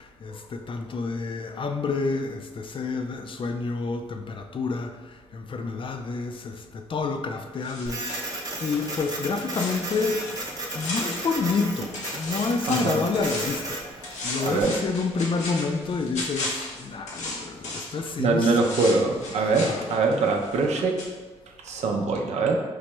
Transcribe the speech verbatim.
este, tanto de hambre, este, sed, sueño, temperatura, enfermedades, este, todo lo crafteable. Y pues gráficamente no es bonito, no es agradable a la vista. Lo ves en un primer momento y dices, nah, esto es... No, no lo juego. A ver, a ver, para Project Zomboid, a ver.